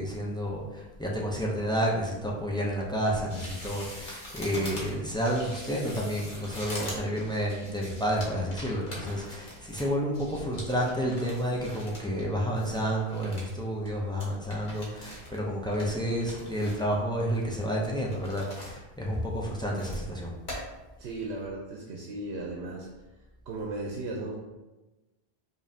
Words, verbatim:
Diciendo, ya tengo cierta edad, necesito apoyar en la casa, necesito eh, dar un sustento también, no solo servirme de, de mi padre, para decirlo. Entonces, sí se vuelve un poco frustrante el tema de que como que vas avanzando en los estudios, vas avanzando, pero como que a veces el trabajo es el que se va deteniendo, ¿verdad? Es un poco frustrante esa situación. Sí, la verdad es que sí, además, como me decías, ¿no?